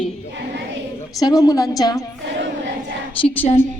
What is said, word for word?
सर्व मुलांच्या शिक्षण